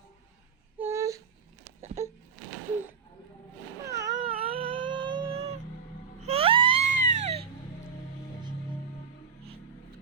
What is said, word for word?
(no speech)